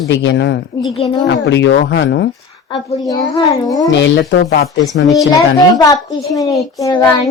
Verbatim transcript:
దిగెను దిగెను అప్పుడు యోహాను అప్పుడు యోహాను నీళ్లతో బాప్తిస్మం ఇచ్చిన గాని బాప్తిస్మం ఇచ్చిన గాని